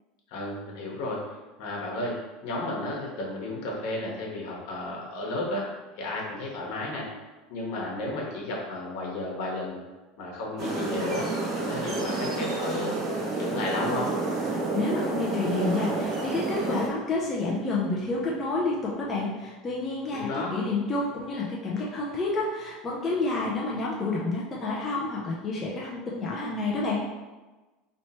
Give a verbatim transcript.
Ừ, mình hiểu rồi. Mà bạn ơi, nhóm mình á, thì từng đi uống cà phê nè, thay vì học ờ, ở lớp á, thì ai cũng thấy thoải mái nè. Nhưng mà nếu mà chỉ gặp ờ, ngoài giờ vài lần mà không duy trì đều á, thì có hiệu quả khác biệt ở giữ lại lâu không? Nếu mà không duy trì đều nha, thì cái kết quả gắn kết sẽ giảm dần vì thiếu kết nối liên tục đó bạn. Tuy nhiên nha, Đúng cái đó. kỷ niệm chung cũng như là cái cảm giác thân thiết á, vẫn kéo dài nếu mà nhóm chủ động nhắn tin hỏi thăm hoặc là chia sẻ các thông tin nhỏ hàng ngày đó bạn.